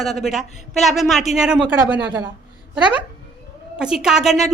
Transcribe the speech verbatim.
હતા બેટા પહેલાં આપણે માટીના રમકડા બનાવતા હતા બરાબર પછી કાગળના